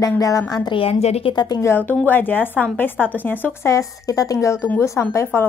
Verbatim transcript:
sedang dalam antrian, jadi kita tinggal tunggu aja sampai statusnya sukses. Kita tinggal tunggu sampai follow